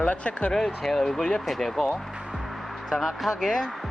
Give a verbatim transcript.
컬러 체크를 제 얼굴 옆에 대고 정확하게